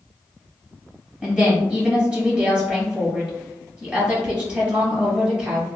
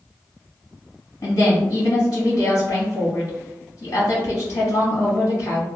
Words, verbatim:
And then, even as Jimmie Dale sprang forward, the other pitched headlong over the cow